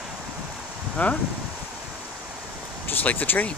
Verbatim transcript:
Huh? Just like the train.